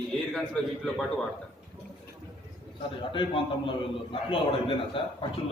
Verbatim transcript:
Air guns వీటిలో పాటు వాడతారు సార్. అటవీ ప్రాంతంలో నట్లు అవడం ఇదేనా సార్? పక్షులు